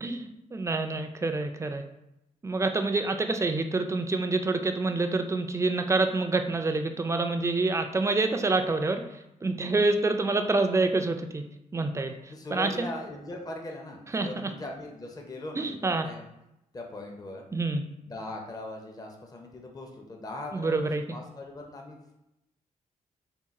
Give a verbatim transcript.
नाही, नाही. खरं आहे, खरं आहे. मग आता म्हणजे आता कसं आहे, ही तर तुमची म्हणजे थोडक्यात म्हटलं तर तुमची ही नकारात्मक घटना झाली, की तुम्हाला म्हणजे ही आता मजा येत असेल आठवल्यावर, पण त्यावेळेस तर तुम्हाला त्रासदायकच होती ती म्हणता येईल. तर पण अशा सुरुवातीला एन्जॉय फार केला ना. सुरुवात म्हणजे आम्ही जसं गेलो ना तिथं हां. त्या त्या पॉइंटवर हं. दहा अकरा वाजेच्या आसपास आम्ही तिथं पोहोचलो. तर दहा अकरा बरोबर आहे की. वाजेपासून पाच वाजेपर्यंत आम्ही